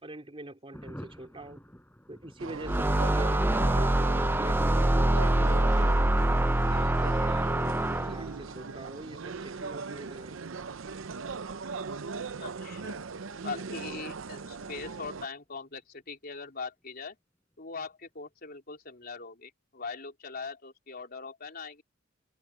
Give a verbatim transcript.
Current में ना upon ten से छोटा हो, तो इसी वजह से छोटा हो ये सब। बाकी स्पेस और टाइम कॉम्प्लेक्सिटी की अगर बात की जाए तो वो आपके कोड से बिल्कुल सिमिलर होगी। व्हाइल लूप चलाया तो उसकी ऑर्डर ऑफ एन आएगी,